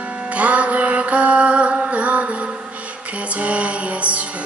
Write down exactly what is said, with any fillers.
강을 건너는 그대의 술